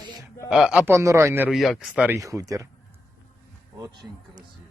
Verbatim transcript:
А, а панорамер, як старий хутір? Очень красиво.